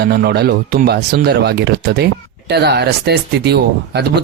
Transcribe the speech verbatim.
ನೋಡಲು ತುಂಬಾ ಸುಂದರವಾಗಿರುತ್ತದೆ. ಬೆಟ್ಟದ ರಸ್ತೆ ಸ್ಥಿತಿಯು ಅದ್ಭುತ